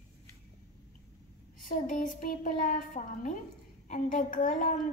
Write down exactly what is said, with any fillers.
So these people are farming, and the girl on